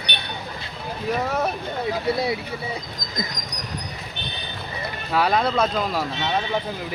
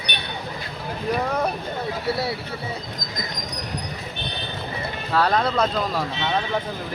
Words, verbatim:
നാലാമത്തെ പ്ലാറ്റ്ഫോം എന്നാണ് നാലാമത്തെ പ്ലാറ്റ്ഫോം ഇവിടെ